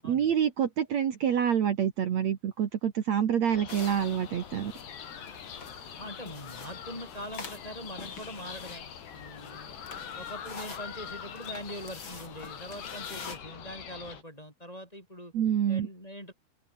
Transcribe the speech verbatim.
మీరు ఈ కొత్త ట్రెండ్స్‌కెలా అలవాటైతారు మరి? ఇప్పుడు కొత్త కొత్త సాంప్రదాయాలకెలా అలవాటైతారు? ఆ! అంటే మారుతున్న కాలం ప్రకారం మనం కూడా మారడమే. ఒకప్పుడు మేము పనిచేసేటప్పుడు మాన్యువల్ వర్కింగ్ ఉండేది. తర్వాత కంప్యూటర్ వచ్చింది. దానికి అలవాటు పడ్డాం. తర్వాత ఇప్పుడు హ్మ్. ఎన్ ఏంటర్